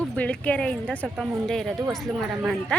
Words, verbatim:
ಬಿಳಕೆರೆಯಿಂದ ಸ್ವಲ್ಪ ಮುಂದೆ ಇರೋದು ಹೊಸ್ಲು ಮಾರಮ್ಮ ಅಂತ.